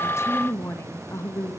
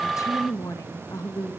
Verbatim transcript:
At two in the morning, a halloo